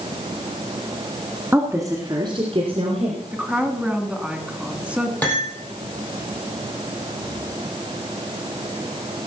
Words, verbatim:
This at first, it gives no hint. The crowd round the icon suddenly